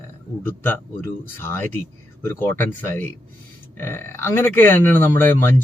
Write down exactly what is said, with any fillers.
ഉടുത്ത ഒരു സാരി, ഒരു കോട്ടൺ സാരി, അങ്ങനെയൊക്കെ തന്നെയാണ് നമ്മുടെ മഞ്ജു